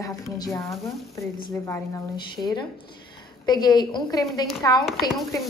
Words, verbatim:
garrafinha de água para eles levarem na lancheira. Peguei um creme dental, tem um creme